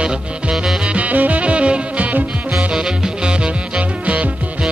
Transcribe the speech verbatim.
(no speech)